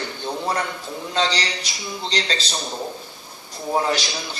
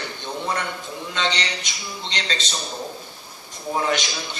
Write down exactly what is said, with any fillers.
영원한 복락의 천국의 백성으로 구원하시는